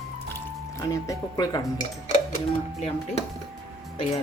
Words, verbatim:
आणि आता एक उकळी काढून घ्यायची म्हणजे मग आपली आमटी तयार.